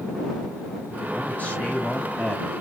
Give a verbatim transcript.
Shave off that.